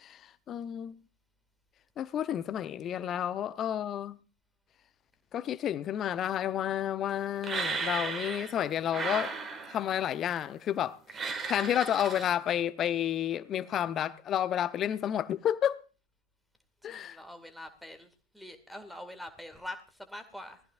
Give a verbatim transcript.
เออแล้วพูดถึงสมัยเรียนแล้วเออก็คิดถึงขึ้นมาได้ว่าว่าเรานี่สมัยเรียนเราก็ทำอะไรหลายอย่างคือแบบแทนที่เราจะเอาเวลาไปไปมีความรักเราเอาเวลาไปเล่นซะหมด จริงเราเอาเวลาไปเรียนเอาเราเอาเวลาไปรักซะมากกว่า